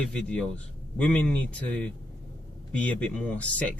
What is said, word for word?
videos. Women need to be a bit more sex